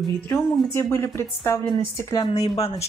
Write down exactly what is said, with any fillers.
витриум, где были представлены стеклянные баночки